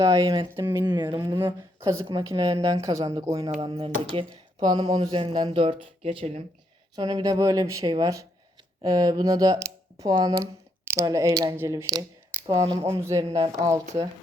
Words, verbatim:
daim ettim bilmiyorum. Bunu kazık makinelerinden kazandık oyun alanlarındaki. Puanım on üzerinden dört. Geçelim. Sonra bir de böyle bir şey var. Ee, buna da puanım böyle eğlenceli bir şey. Puanım on üzerinden altı.